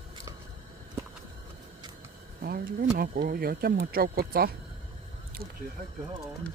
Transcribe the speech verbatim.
Rồi lúc nào cũng giờ cho một trâu cột gió.